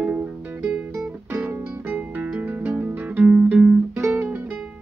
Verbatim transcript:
(no speech)